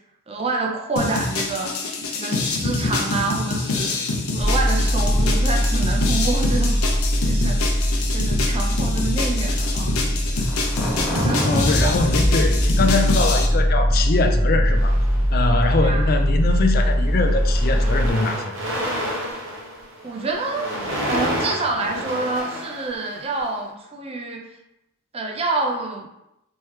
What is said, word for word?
额外的扩展这个这个市场啊，或者是额外的收入，它只能通过这种就是就是强迫这个内卷的方式。哦，对，然后您对刚才说到了一个叫企业责任是吗？呃，然后那您能分享一下您认为的企业责任都有哪些？我觉得，呃，至少来说是要出于，呃，要